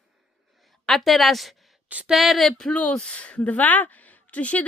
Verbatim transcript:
A teraz cztery plus dwa, czy siedem